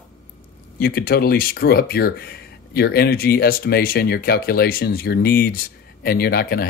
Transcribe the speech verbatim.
you could totally screw up your your energy estimation, your calculations, your needs, and you're not going to